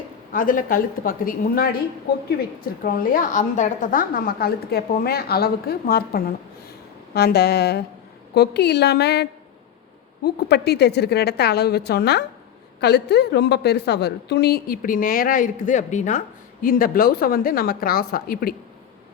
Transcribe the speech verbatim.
அதில் கழுத்து பகுதி முன்னாடி கொக்கி வச்சுருக்கிறோம் இல்லையா, அந்த இடத்த தான் நம்ம கழுத்துக்கு எப்போவுமே அளவுக்கு மார்க் பண்ணணும். அந்த கொக்கி இல்லாமல் ஊக்குப்பட்டி தைச்சிருக்கிற இடத்த அளவு வச்சோன்னா கழுத்து ரொம்ப பெருசாக வரும். துணி இப்படி நேராக இருக்குது அப்படின்னா இந்த ப்ளவுஸை வந்து நம்ம கிராஸாக இப்படி